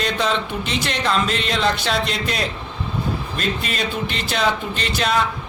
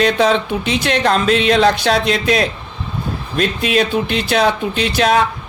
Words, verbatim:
तर तुटीचे गांभीर्य लक्षात येते. वित्तीय तुटीच्या तुटीच्या